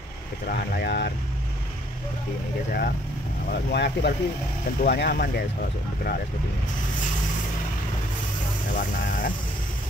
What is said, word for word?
kecerahan layar seperti ini guys ya. Nah, kalau semuanya aktif berarti sentuhannya aman guys kalau bergerak seperti ini. Ada warna kan.